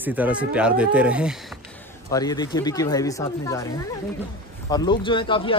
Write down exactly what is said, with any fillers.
इसी तरह से प्यार देते रहें। और ये देखिए विक्की भाई भी साथ में जा रहे हैं और लोग जो है काफी